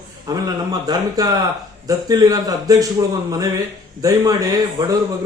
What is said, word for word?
ಆಮೇಲೆ ನಮ್ಮ ಧಾರ್ಮಿಕ ದತ್ತಿಲಿರುವಂತ ಅಧ್ಯಕ್ಷಗಳಿಗೆ ಒಂದು ಮನವಿ, ದಯಮಾಡಿ ಬಡವರ ಬಗ್ಗೆ